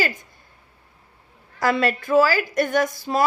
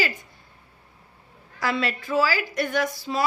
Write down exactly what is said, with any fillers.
A Metroid is a small